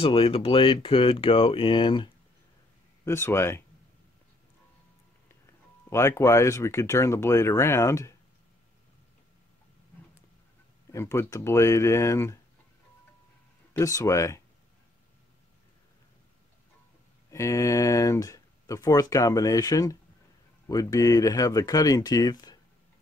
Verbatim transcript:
easily the blade could go in this way. Likewise, we could turn the blade around and put the blade in this way. And the fourth combination would be to have the cutting teeth